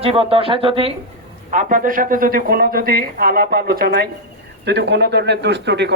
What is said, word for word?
জীবদ্দশায় যদি আপনাদের সাথে যদি কোনো যদি আলাপ আলোচনায় যদি কোনো ধরনের দুষ্ত্রুটি